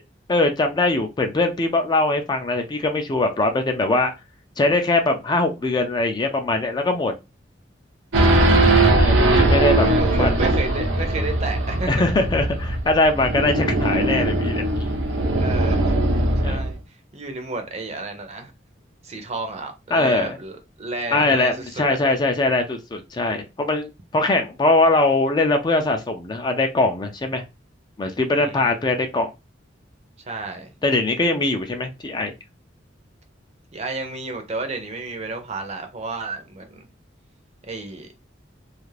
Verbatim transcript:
เออจำได้อยู่เพื่อนเพื่อนพี่เล่าให้ฟังนะแต่พี่ก็ไม่ชัวร์แบบร้อยเปอร์เซ็นต์แบบว่าใช้ได้แค่แบบห้าหกเดือนอะไรอย่างเงี้ยประมาณเนี้ยแล้วก็หมดพี่ไม่ได้แบบมันไม่เคยได้ไม่เคยได้แตะถ้าได้มาก็ได้เช็คขายแน่เลยพี่เนี่ยเออใช่อยู่ในหมวดไอ้อะไรนั่นนะสีทองอ่ะเออแร่ใช่แหละใช่ใช่ใช่ใช่แรงสุดๆใช่เพราะมันเพราะแข่งเพราะว่าเราเล่นแล้วเพื่อสะสมนะเอาได้กล่องนะใช่ไหมเหมือนซื้อไปนันพานเพื่อได้กล่องใช่แต่เดี๋ยวนี้ก็ยังมีอยู่ใช่ไหมที่ไอที่ไอยังมีอยู่แต่ว่าเดี๋ยวนี้ไม่มีเวลพาร์ละเพราะว่าเหมือนไอ้